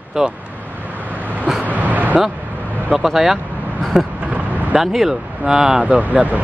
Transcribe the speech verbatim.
Tuh. Nah, rokok saya. Dunhill. Nah, tuh, lihat tuh.